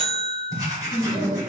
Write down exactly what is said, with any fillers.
(no speech)